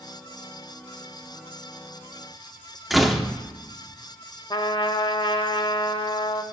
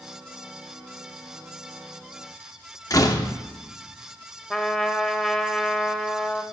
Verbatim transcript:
(no speech)